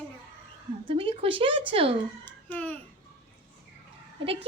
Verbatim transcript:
তুমি কি খুশি হয়েছো? এটা কি?